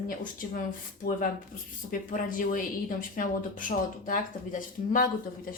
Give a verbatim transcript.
nieuczciwym wpływem po prostu sobie poradziły i idą śmiało do przodu, tak? To widać w tym magu, to widać